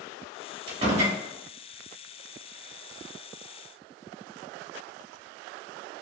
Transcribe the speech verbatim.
(no speech)